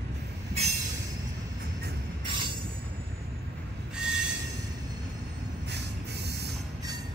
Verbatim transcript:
(no speech)